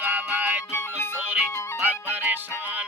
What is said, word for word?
गवाए तुम सोरे बात परेशान